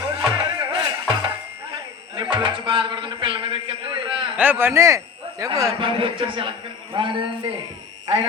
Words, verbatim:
నిప్పులు వచ్చి బాధపడుతుంటే పిల్ల మీద ఎక్కేస్తా పని చెప్పు.